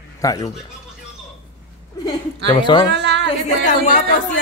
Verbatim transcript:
Ah, lluvia. ¿Qué pasó? Ay, hola, que si está guapo.